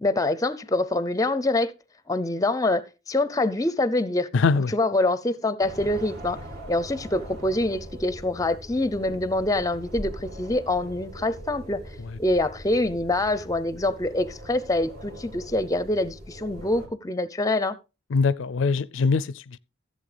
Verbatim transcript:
Ben, par exemple, tu peux reformuler en direct en disant, heu: «Si on traduit, ça veut dire», Ah pour, tu ouais. vois, relancer sans casser le rythme, hein. Et ensuite, tu peux proposer une explication rapide ou même demander à l'invité de préciser en une phrase simple. Ouais. Et après, une image ou un exemple exprès, ça aide tout de suite aussi à garder la discussion beaucoup plus naturelle, hein. D'accord, ouais, j'ai j'aime bien cette subtilité.